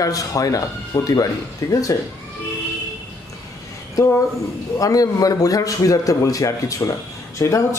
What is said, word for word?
Charge হয় না প্রতিবারই, ঠিক আছে? তো আমি মানে বোঝার সুবিধার্থে বলছি, আর কিছু না। সেটা হচ্ছে